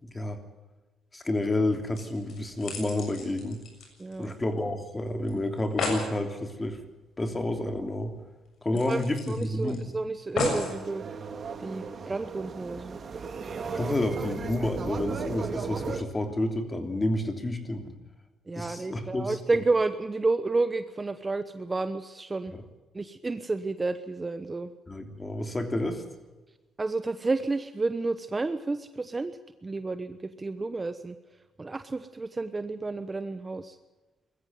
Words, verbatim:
Ja, ist generell kannst du 'n bisschen was machen dagegen. Und Ja. ich glaube auch, äh, wegen meinem Körpergewicht halte ich das vielleicht besser aus, I don't know. Kommt Ja, drauf vor an, allem wie ist es auch giftig nicht so ist auch nicht so irreversibel wie Brandwunden oder so. Kommt halt auf die Blume an, ne? Wenn das irgendwas ist, was mich sofort tötet, dann nehme ich natürlich den Ja, das ne, klar. Aber ich denke mal, um die Lo Logik von der Frage zu bewahren, muss es schon Ja. nicht instantly deadly sein, so. Ja, genau. Was sagt der Rest? Also, tatsächlich würden nur zweiundvierzig Prozent g lieber die giftige Blume essen und achtundfünfzig Prozent wären lieber in 'nem brennenden Haus.